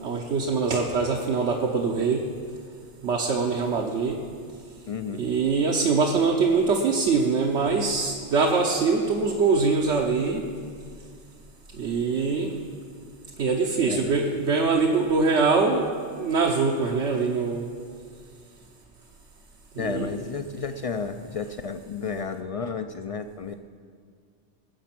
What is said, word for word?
há umas duas semanas atrás, a final da Copa do Rei, Barcelona e Real Madrid. Uhum. E assim, o Barcelona tem muito ofensivo, né? Mas dá vacilo, toma uns golzinhos ali e, e é difícil. É. Ganham ali do, do Real nas últimas, né? Ali no... É, mas já, já, tinha, já tinha ganhado antes, né? Também.